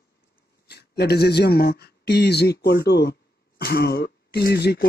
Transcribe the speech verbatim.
Let us assume uh, t is equal to uh, t is equal